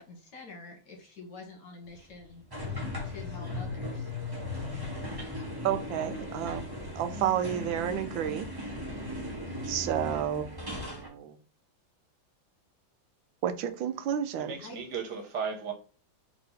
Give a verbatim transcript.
and center if she wasn't on a mission to help others. Okay, um, I'll follow you there and agree. So, what's your conclusion? That makes me go to a five one.